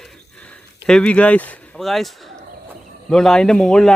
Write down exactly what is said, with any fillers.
Heavy guys. അപ്പോൾ guys അതുകൊണ്ട് അതിൻ്റെ മുകളിലാണ്